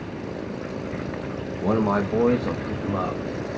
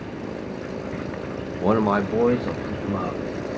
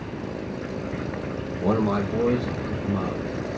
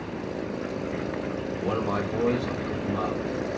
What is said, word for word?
One of my boys, my